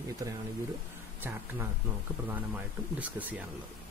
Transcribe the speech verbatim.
ഇത്രയാണ് ഈ ഒരു ചാപ്റ്ററിനകത്ത് നമുക്ക് പ്രധാനമായിട്ടും ഡിസ്കസ് ചെയ്യാനുള്ളത്.